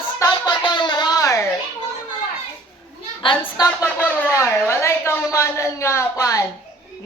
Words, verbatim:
Unstoppable war. Unstoppable war. Walay kaumanan nga, kwan.